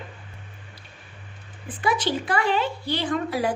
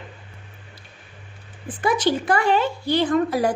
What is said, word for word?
इसका छिलका है ये हम अलग